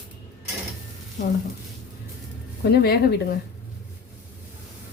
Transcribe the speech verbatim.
அவ்வளோதான். கொஞ்சம் வேக விடுங்க.